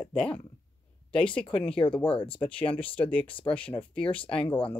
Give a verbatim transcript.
Them. Dicey couldn't hear the words, but she understood the expression of fierce anger on the